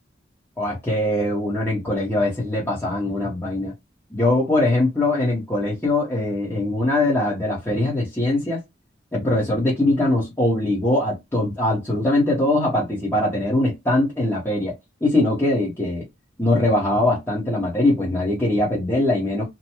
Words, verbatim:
O es que uno en el colegio a veces le pasaban unas vainas. Yo, por ejemplo, en el colegio, eh, en una de, la- de las ferias de ciencias, el profesor de química nos obligó a, to- a absolutamente todos a participar, a tener un stand en la feria. Y si no, que, que nos rebajaba bastante la materia y pues nadie quería perderla y menos